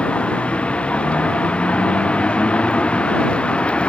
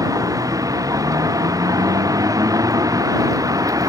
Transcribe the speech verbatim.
(no speech)